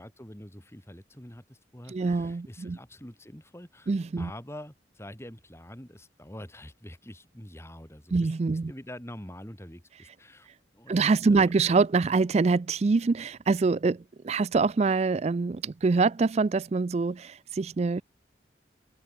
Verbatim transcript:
grad so, wenn du so viel Verletzungen hattest vorher, Ja. ist es Mhm. absolut sinnvoll. Mhm. Aber sei dir im Klaren, es dauert halt wirklich 'n Jahr oder so, bis bis Mhm. du wieder normal unterwegs bist. Und, Hast du mal ähm geschaut nach Alternativen? Also, äh, hast du auch mal, ähm, gehört davon, dass man so sich 'ne